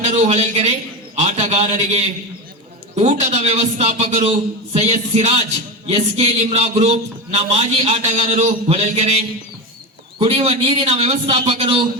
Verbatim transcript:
ಹೊಳಲ್ಕೆರೆ ಆಟಗಾರರಿಗೆ ಊಟದ ವ್ಯವಸ್ಥಾಪಕರು ಸೈಯದ್ ಸಿರಾಜ್ ಎಸ್ಕೆ ಲಿಮ್ರಾ ಗ್ರೂಪ್ ನ ಮಾಜಿ ಆಟಗಾರರು ಹೊಳಲ್ಕೆರೆ. ಕುಡಿಯುವ ನೀರಿನ ವ್ಯವಸ್ಥಾಪಕರು